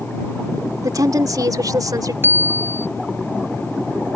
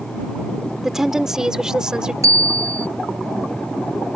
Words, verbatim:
The tendencies which the sensor